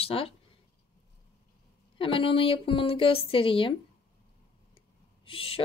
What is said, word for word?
arkadaşlar. Hemen onun yapımını göstereyim. Şöyle